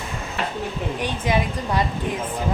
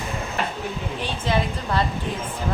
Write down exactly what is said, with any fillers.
এই যে আরেকজন ভাত খেয়ে এসছে।